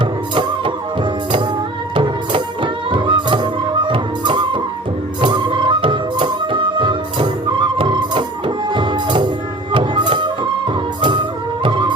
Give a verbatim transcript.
(no speech)